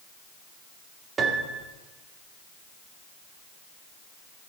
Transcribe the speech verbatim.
(no speech)